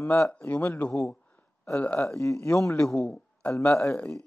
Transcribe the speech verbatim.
ما يمله يمله الماء